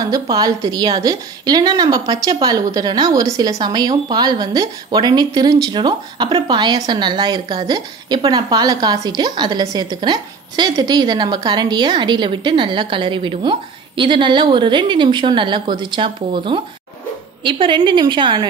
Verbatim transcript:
வந்து பால் தெரியாது. இல்லைன்னா நம்ம பச்சை பால் ஊற்றுறோன்னா ஒரு சில சமயம் பால் வந்து உடனே திரிஞ்சிடும், அப்புறம் பாயாசம் நல்லா இருக்காது. இப்போ நான் பாலை காசிட்டு அதில் சேர்த்துக்கிறேன். சேர்த்துட்டு இதை நம்ம கரண்டியை அடியில் விட்டு நல்லா கிளறி விடுவோம். இது நல்லா ஒரு ரெண்டு நிமிஷம் நல்லா கொதிச்சா போதும். இப்போ ரெண்டு நிமிஷம் ஆன